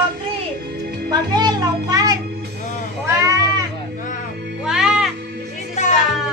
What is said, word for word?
three. Pamela, five. One. One. This is